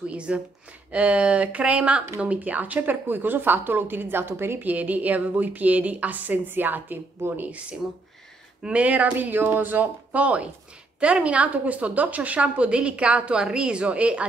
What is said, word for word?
Swiss. Eh, crema non mi piace, per cui cosa ho fatto? L'ho utilizzato per i piedi e avevo i piedi assenziati, buonissimo, meraviglioso. Poi, terminato questo doccia shampoo delicato al riso e al